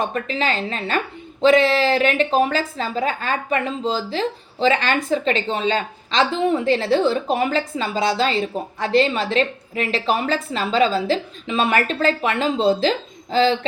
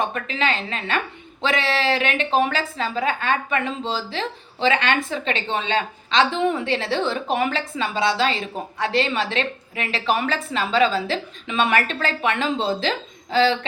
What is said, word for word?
ப்ராப்பர்ட்டினா என்னென்னா ஒரு ரெண்டு காம்ப்ளெக்ஸ் நம்பரை ஆட் பண்ணும்போது ஒரு ஆன்சர் கிடைக்கும்ல, அதுவும் வந்து என்னது ஒரு காம்ப்ளெக்ஸ் நம்பராக தான் இருக்கும். அதே மாதிரி ரெண்டு காம்ப்ளெக்ஸ் நம்பரை வந்து நம்ம மல்டிப்ளை பண்ணும்போது